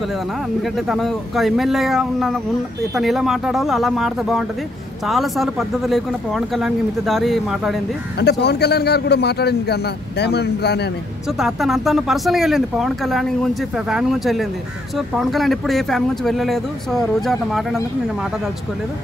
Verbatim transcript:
లేదన్నా, ఎందుకంటే తను ఒక ఎమ్మెల్యేగా ఉన్న తను ఎలా మాట్లాడాలో అలా మాట్లాడితే బాగుంటుంది. చాలా సార్లు పద్ధతి లేకుండా పవన్ కళ్యాణ్ కి మితదారి మాట్లాడింది. అంటే పవన్ కళ్యాణ్ గారు కూడా మాట్లాడింది కన్నా డైమండ్ రాణి అని. సో తను అంతా పర్సనల్గా వెళ్ళింది, పవన్ కళ్యాణ్ గురించి ఫ్యామిలీ గురించి వెళ్ళింది. సో పవన్ కళ్యాణ్ ఎప్పుడు ఏ ఫ్యామిలీ గురించి వెళ్ళలేదు. సో రోజా అట్లా మాట్లాడినందుకు నేను మాట్లాడదలుచుకోలేదు.